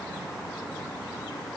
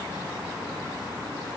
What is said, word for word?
(no speech)